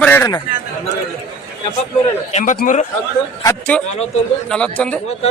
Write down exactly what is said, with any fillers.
ಎಂಬತ್ಮೂರು ಹತ್ತು ನಲವತ್ತೊಂದು